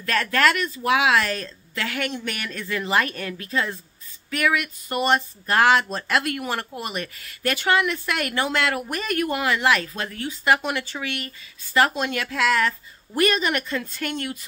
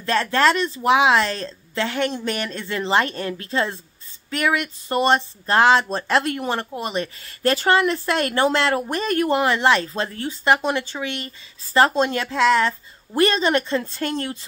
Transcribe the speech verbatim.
That that is why the Hanged Man is enlightened, because spirit, source, God, whatever you want to call it, they're trying to say no matter where you are in life, whether you stuck on a tree, stuck on your path, we are going to continue to